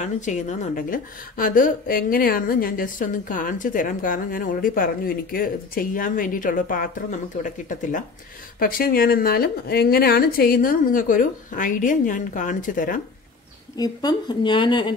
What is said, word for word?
ആണ് ചെയ്യുന്നതെന്നുണ്ടെങ്കിൽ അത് എങ്ങനെയാണെന്ന് ഞാൻ ജസ്റ്റ് ഒന്ന് കാണിച്ചു തരാം. കാരണം ഞാൻ ഓൾറെഡി പറഞ്ഞു എനിക്ക് ഇത് ചെയ്യാൻ വേണ്ടിയിട്ടുള്ള പാത്രം നമുക്കിവിടെ കിട്ടത്തില്ല. പക്ഷെ ഞാൻ എന്നാലും എങ്ങനെയാണ് ചെയ്യുന്നത് നിങ്ങൾക്കൊരു ഐഡിയ ഞാൻ കാണിച്ചു തരാം. ഇപ്പം ഞാൻ